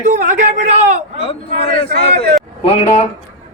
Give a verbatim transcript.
तुम आगे बढ़ो, हम तुम्हारे साथ हैं।